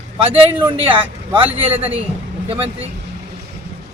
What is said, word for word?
పదేళ్ళ నుండి వాళ్ళు చేయలేదని ముఖ్యమంత్రి